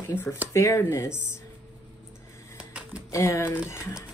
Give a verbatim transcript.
looking for fairness. And